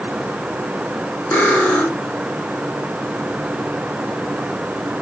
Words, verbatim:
(no speech)